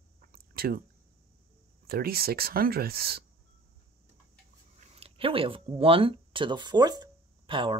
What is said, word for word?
to thirty-six hundredths. Here we have one to the fourth power